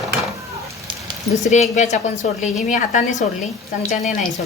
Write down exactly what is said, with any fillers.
दुसरी एक बॅच आपण सोडली, ही मी हाताने सोडली, चमच्याने नाही सोडली.